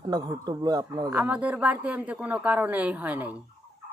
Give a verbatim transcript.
ঘটলো আপনার? আমাদের বাড়িতে এমনি কোনো কারণেই হয় নাই।